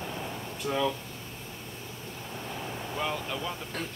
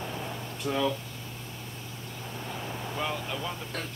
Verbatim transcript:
twelve. Well, a wonderful...